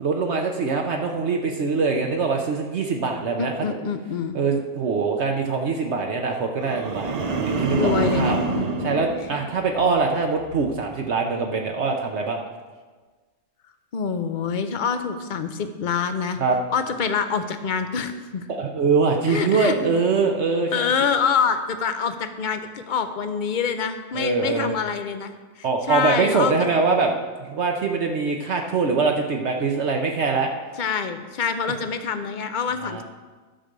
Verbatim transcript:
ลดลงมาสัก สี่ห้าพัน ก็คงรีบไปซื้อเลยงั้นนึกออกว่าซื้อสักยี่สิบบาทแล้วนะเออโหการมีทองยี่สิบบาทเนี่ยอนาคตก็ได้บาทรวยเลยใช่แล้วอ่ะถ้าเป็นอ้อล่ะถ้าสมมติถูกสามสิบล้านเหมือนกับเป็นเนี่ยอ้อทำอะไรบ้างโอ้ยถ้าอ้อถูกสามสิบล้านนะครับอ้อจะไปลาออกจากงานเออว่ะจริงด้วยเออเออเอออ้อจะจะออกจากงานก็คือออกวันนี้เลยนะไม่ไม่ทำอะไรเลยนะออกออกแบบไม่สนได้ไหมว่าแบบว่าที่มันจะมีค่าโทษหรือว่าเราจะติดแบล็คลิสต์อะไรไม่แคร์แล้วใช่ใช่เพราะเราจะไม่ทำนะไงอ้อว่าสาม